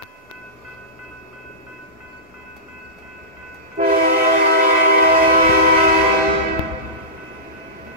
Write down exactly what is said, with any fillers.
(no speech)